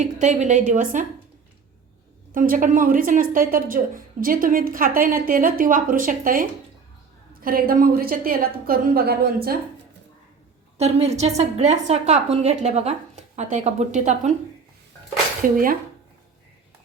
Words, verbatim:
टिकतंय बी लई दिवस. हां तुमच्याकडे मोहरीचं नसतंय तर ज जे तुम्ही खाताय ना तेल ती वापरू शकताय. खरं एकदा मोहरीच्या तेलात करून बघा लोणचं. तर मिरच्या सगळ्या कापून घेतल्या बघा. आता एका बुट्टीत आपण ठेवूया.